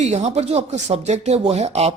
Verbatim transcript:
यहाँ पर जो आपका सब्जेक्ट है वो है आप